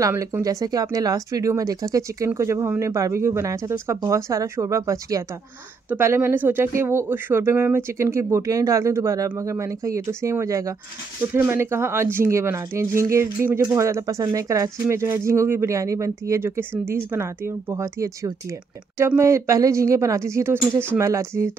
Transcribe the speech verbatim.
अस्सलाम वालेकुम। जैसे कि आपने लास्ट वीडियो में देखा कि चिकन को जब हमने बारबेक्यू बनाया था तो उसका बहुत सारा शोरबा बच गया था। तो पहले मैंने सोचा कि वो उस शोरबे में मैं चिकन की बोटियाँ ही डाल दूँ दोबारा, मगर मैंने कहा ये तो सेम हो जाएगा। तो फिर मैंने कहा आज झींगे बनाते हैं। झींगे भी मुझे बहुत ज़्यादा पसंद है। कराची में जो है झींगों की बिरयानी बनती है जो कि सिंधीज़ बनाती हैं, बहुत ही अच्छी होती है। जब मैं पहले झींगे बनाती थी तो उसमें से स्मेल आती थी,